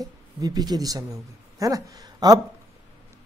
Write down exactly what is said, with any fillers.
VP की दिशा में होगी, है ना। अब